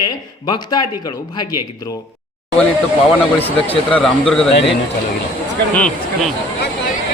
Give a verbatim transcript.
ಭಕ್ತಾದಿಗಳು ಭಾಗಿಯಾಗಿದ್ದರು. ಪಾವನಗೊಳಿಸಿದ ಕ್ಷೇತ್ರ ರಾಮದುರ್ಗದಲ್ಲಿ